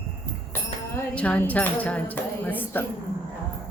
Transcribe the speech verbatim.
छान छान छान छान मस्त.